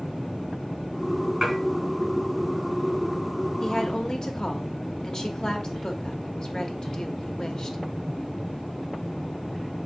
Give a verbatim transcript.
He had only to call, and she clapped the book up and was ready to do what he wished.